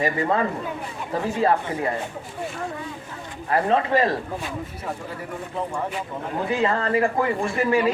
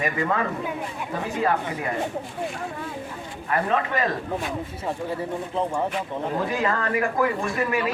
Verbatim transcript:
मैं बीमार हूँ, तभी से आपके लिए आया। I am not well. मुझे यहाँ आने का कोई उस दिन में नहीं